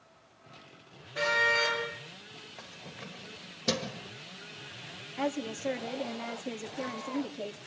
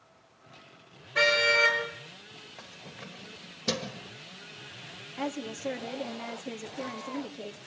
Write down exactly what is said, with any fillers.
As he asserted, and as his appearance indicates,